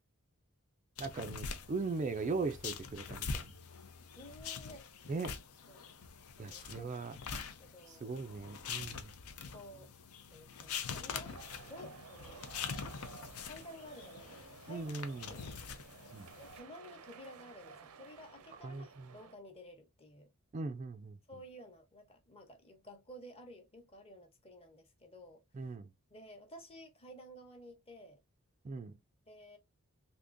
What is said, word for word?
中に運命が用意しておいてくれたみたいね。いやそれはすごいね、うん、うんうん、隣に扉があるんですよ。扉開けたら廊下に出れるっていう、うんうんうん、そういうような、なんか、まあ、学校であるよ、よくあるような作りなんですけど、うん、で私階段側にいて、うん、で